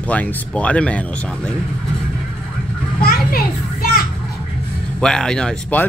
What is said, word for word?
playing Spider-Man or something. Spider-Man sucked. Wow, you know, Spider